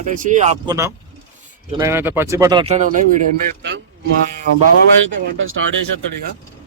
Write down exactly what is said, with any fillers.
అనేసి ఆపుకున్నాం. నేనైతే పచ్చి బట్టలు అట్లనే ఉన్నాయి, వీడు ఎండ ఎత్తాం. మా బాబాయ్ అయితే వంట స్టార్ట్ చేసేస్తాడు. ఇక